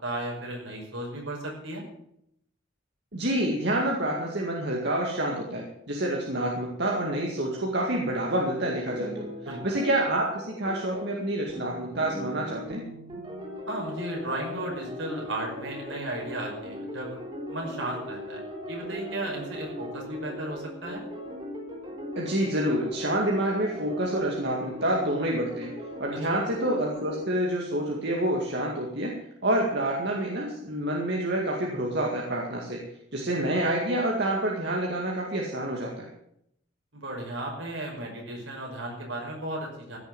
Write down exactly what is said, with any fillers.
या फिर नई सोच भी बढ़ सकती है? जी, ध्यान और प्रार्थना से मन हल्का और शांत होता है, जिससे रचनात्मकता और नई सोच को काफी बढ़ावा मिलता है देखा जाए तो। वैसे क्या आप किसी खास शौक में अपनी रचनात्मकता आजमाना चाहते हैं? हाँ, मुझे ड्राइंग और डिजिटल आर्ट में नए आइडिया आते हैं जब मन शांत रहता है। ये बताइए, क्या इनसे फोकस भी बेहतर हो सकता है? जी जरूर, शांत दिमाग में फोकस और रचनात्मकता दोनों ही बढ़ते हैं। और अच्छा। ध्यान से तो अस्वस्थ जो सोच होती है वो शांत होती है। और प्रार्थना में ना मन में जो है काफी भरोसा आता है प्रार्थना से, जिससे नए आइडिया और काम पर ध्यान लगाना काफी आसान हो जाता है। बढ़िया, आपने मेडिटेशन और ध्यान के बारे में बहुत अच्छी जानकारी